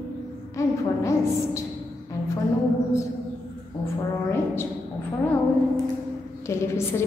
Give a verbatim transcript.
N for nest, N for nose, O for orange, O for owl. Tell if it's